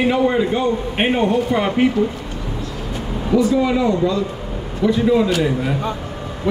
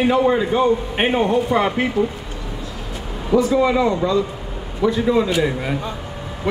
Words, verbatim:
Ain't nowhere to go. Ain't no hope for our people. What's going on, brother? What you doing today, man? Huh?